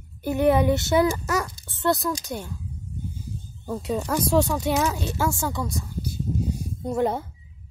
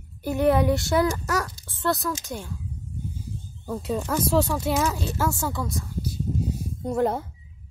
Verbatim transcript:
il est à l'échelle un virgule soixante et un. Donc euh, un virgule soixante et un et un virgule cinquante-cinq. Donc voilà.